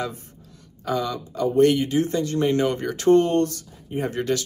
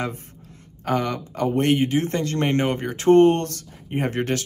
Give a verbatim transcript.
have uh, a way you do things. You may know of your tools, you have your distribution.